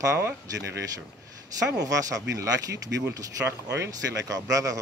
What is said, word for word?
power generation. Some of us have been lucky to be able to strike oil, say like our brothers